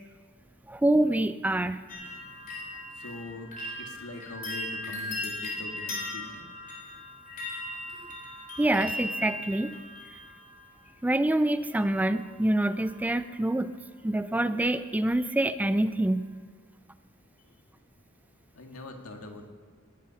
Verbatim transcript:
who we are. So it's like a way to communicate without even speaking. Yes, exactly. When you meet someone, you notice their clothes before they even say anything. I never thought about